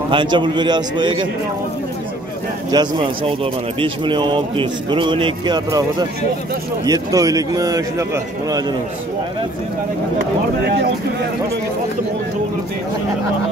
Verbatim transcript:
Qancha pul beryapsiz bu aka? Jazman savdo mana besh million olti yuz. Biri o'n ikki atrofida yetti oylikmi shunaqa murojaatimiz.